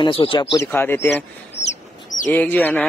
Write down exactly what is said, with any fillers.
मैंने सोचा आपको दिखा देते हैं। एक जो है ना